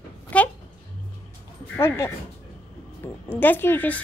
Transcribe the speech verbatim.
Okay? Or does you just